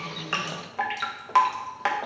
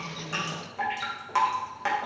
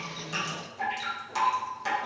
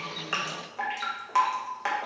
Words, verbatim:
(no speech)